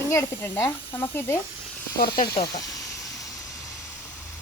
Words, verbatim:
ഇനി എടുത്തിട്ടുണ്ട്. നമുക്കിത് പുറത്തെടുത്ത് നോക്കാം.